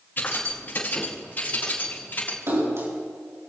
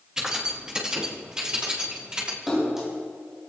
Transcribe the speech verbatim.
(no speech)